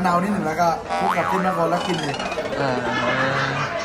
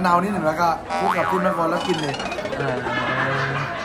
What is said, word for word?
นาวนิดหนึ่งแล้วก็คลุกกับที่แมคโครแล้วกินเลย